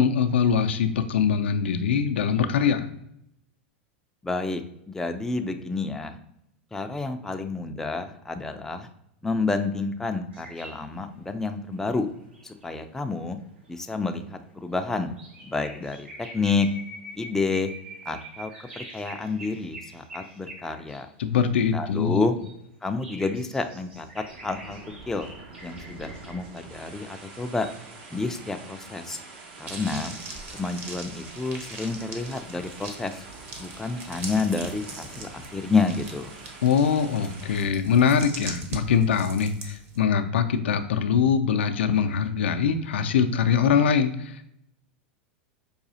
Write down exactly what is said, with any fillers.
Mengevaluasi perkembangan diri dalam berkarya. Baik, jadi begini ya. Cara yang paling mudah adalah membandingkan karya lama dan yang terbaru, supaya kamu bisa melihat perubahan, baik dari teknik, ide, atau kepercayaan diri saat berkarya. Seperti itu. Lalu, kamu juga bisa mencatat hal-hal kecil yang sudah kamu pelajari atau coba di setiap proses. Karena kemajuan itu sering terlihat dari proses, bukan hanya dari hasil akhirnya gitu. Oh, oke. Menarik ya. Makin tahu nih mengapa kita perlu belajar menghargai hasil karya orang lain.